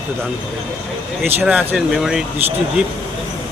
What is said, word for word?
দান করেন। এছাড়া আছেন মেমোরি দৃষ্টিদীপ